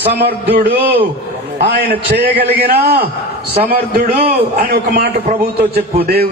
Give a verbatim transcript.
సమర్థుడు, ఆయన చేయగలిగిన సమర్థుడు అని ఒక మాట ప్రభువుతో చెప్పు. దేవుని